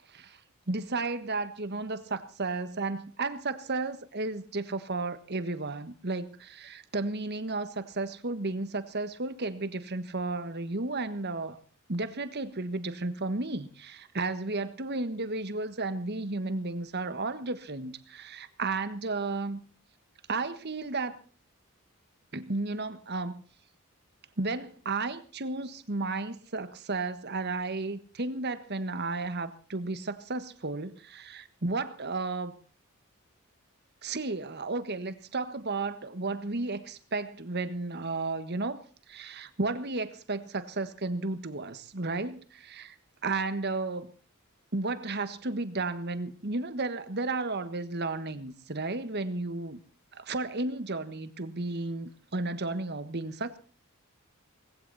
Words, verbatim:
decide that you know the success and and success is differ for everyone. Like the meaning of successful, being successful can be different for you, and uh, definitely it will be different for me, as we are two individuals and we human beings are all different. And uh, I feel that you know um, when I choose my success, and I think that when I have to be successful, what uh, see uh, okay, let's talk about what we expect when uh, you know what we expect success can do to us, right? And uh, what has to be done when you know there there are always learnings, right? When you, for any journey to being on a journey of being successful,